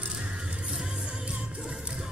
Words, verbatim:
(no speech)